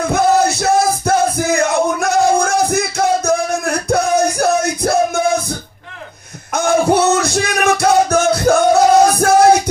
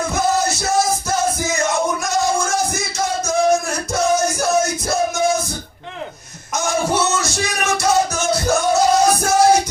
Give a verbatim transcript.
باش استطيعنا وراسي قدر نحتاج زي تمس أقول شي مقدر